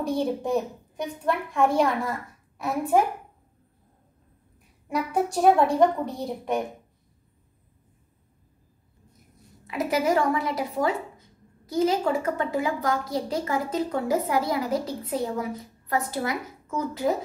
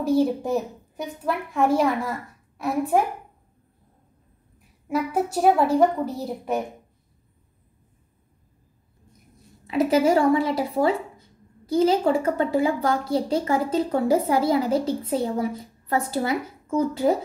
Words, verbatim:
குடியிருப்பு. Fifth one Haryana. Answer நட்சத்திர வடிவ குடியிருப்பு. அடுத்தது ரோமன் லெட்டர் ஃபோர். கீழே கொடுக்கப்பட்டுள்ள வாக்கியத்தை கருத்தில் கொண்டு சரியானதை டிக் செய்யவும். ஃபர்ஸ்ட் ஒன் கூற்று